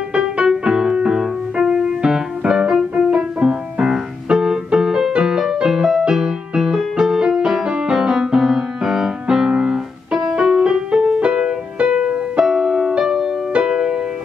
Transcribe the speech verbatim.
(no speech)